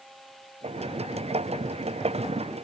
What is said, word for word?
(no speech)